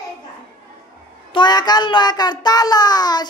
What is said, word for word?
তয়াকার লয়াকার তালাশ।